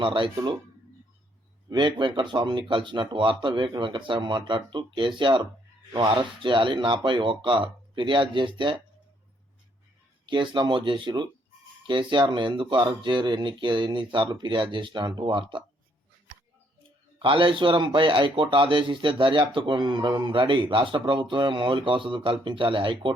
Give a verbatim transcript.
రైతులు వివేక్ వెంకటస్వామిని కలిసినట్టు వార్త. వివేక్ వెంకటస్వామి మాట్లాడుతూ కేసీఆర్ను అరెస్ట్ చేయాలి, నాపై ఒక్క ఫిర్యాదు చేస్తే కేసు నమోదు చేసిరు, కేసీఆర్ను ఎందుకు అరెస్ట్ చేయరు, ఎన్ని ఎన్నిసార్లు ఫిర్యాదు చేసినా అంటూ వార్త. కాళేశ్వరంపై హైకోర్టు ఆదేశిస్తే దర్యాప్తుకు రెడీ, రాష్ట్ర ప్రభుత్వమే మౌలిక వసతులు కల్పించాలి, హైకోర్టు